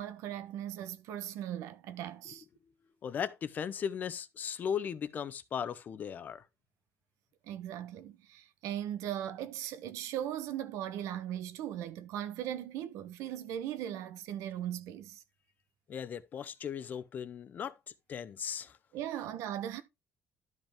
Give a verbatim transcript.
correctness as personal a- attacks. Or that defensiveness slowly becomes part of who they are. Exactly. And uh, it's it shows in the body language too. Like the confident people feels very relaxed in their own space. Yeah, their posture is open, not tense. Yeah, on the other